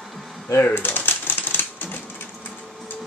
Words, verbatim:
There we go.